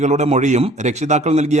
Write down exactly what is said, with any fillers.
ളുടെ മൊഴിയും രക്ഷിതാക്കൾ നൽകിയ